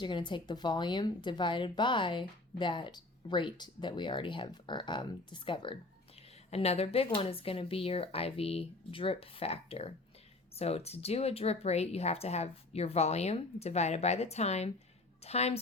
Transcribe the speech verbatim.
you're going to take the volume divided by that rate that we already have um, discovered. Another big one is going to be your I V drip factor. So to do a drip rate, you have to have your volume divided by the time times